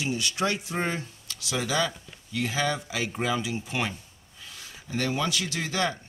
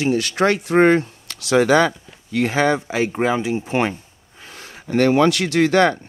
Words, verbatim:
it straight through so that you have a grounding point. And then once you do that,